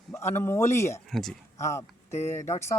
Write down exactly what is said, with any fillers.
ਅਨਮੋਲ ਹੀ ਹੈ ਜੀ। ਹਾਂ ਤੇ ਡਾਕਟਰ ਸਾਹਿਬ